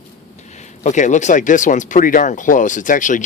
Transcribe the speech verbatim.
Okay, it looks like this one's pretty darn close. It's actually